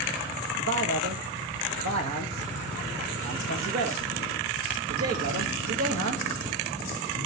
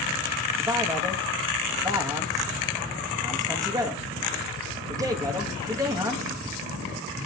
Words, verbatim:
Bye, Bubba. Bye, Hon. Mom's come to get him. Good day, brother. Good day, Hon.